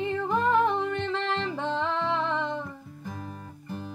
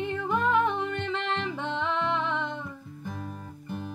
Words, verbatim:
You